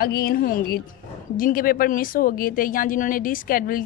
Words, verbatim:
again होंगे जिनके paper miss हो गए थे या जिन्होंने रिस्केड्यूल